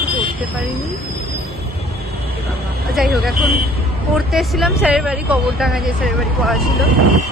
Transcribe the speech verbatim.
করতে পারিনি। যাই হোক, এখন পড়তে এসেছিলাম স্যারের বাড়ি, কবরডাঙ্গা যে স্যারের বাড়ি পড়া ছিল।